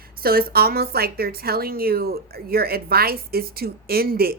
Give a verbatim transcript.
So it's almost like they're telling you your advice is to end it